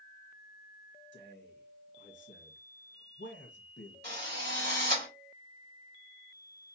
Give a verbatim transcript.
"Day," I said. "Where's Billy?"